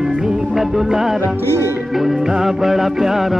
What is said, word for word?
का दुलारा मुन्ना बड़ा प्यारा।